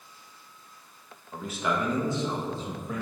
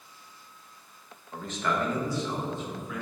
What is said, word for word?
Are we starting in the south?